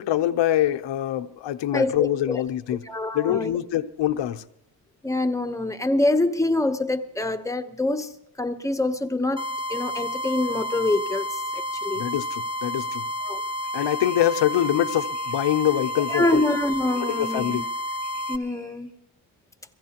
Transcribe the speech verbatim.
travel by, uh, I think, metros and Bicycle. all these things. They don't Yeah. use their own cars. Yeah, no, no, no. And there's a thing also that uh, that those countries also do not, you know, entertain motor vehicles actually. That is true. That is true. And I think they have certain limits of buying a vehicle for a Yeah, yeah, particular yeah. family. Hmm.